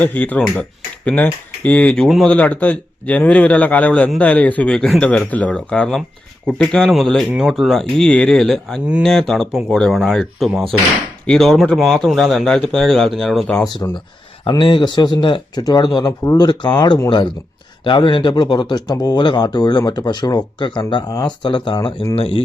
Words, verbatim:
ഹീറ്ററുണ്ട്. പിന്നെ ഈ ജൂൺ മുതൽ അടുത്ത ജനുവരി വരെയുള്ള കാലയളവിൽ എന്തായാലും എ സി ഉപയോഗിക്കേണ്ട വരത്തില്ല അവിടെ. കാരണം കുട്ടിക്കാനം മുതൽ ഇങ്ങോട്ടുള്ള ഈ ഏരിയയിൽ അന്യ തണുപ്പും കൂടെയാണ് ആ എട്ട് മാസങ്ങൾ. ഈ ഡോർമെറ്ററി മാത്രം ഉണ്ടാകുന്ന രണ്ടായിരത്തി പതിനേഴ് കാലത്ത് ഞാനിവിടെ താമസിച്ചിട്ടുണ്ട്. അന്ന് ഈ ഗസ്റ്റ് ഹൗസിൻ്റെ ചുറ്റുപാടെന്ന് പറഞ്ഞാൽ ഫുള്ളൊരു കാട് മൂടായിരുന്നു. രാവിലെ എണീറ്റപ്പോൾ പുറത്ത് ഇഷ്ടംപോലെ കാട്ടുകോഴികളും മറ്റു പക്ഷികളും ഒക്കെ കണ്ട ആ സ്ഥലത്താണ് ഇന്ന് ഈ